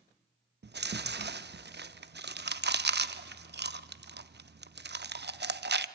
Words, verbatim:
(no speech)